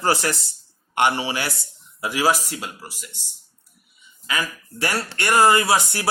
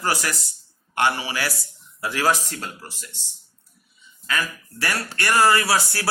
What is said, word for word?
process are known as reversible process. And then irreversible